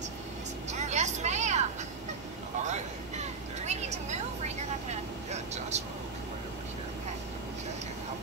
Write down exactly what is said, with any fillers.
Yes, ma'am. All right. Do we need to move, or you're not gonna? Yeah, just move. Come right over here. Okay. Okay. How